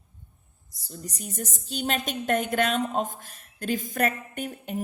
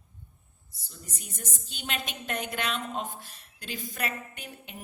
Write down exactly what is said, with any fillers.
So this is a schematic diagram of refractive